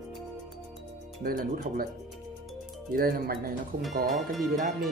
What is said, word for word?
Đây là nút học lệnh. Thì đây là mạch này nó không có cái đi với đáp luôn.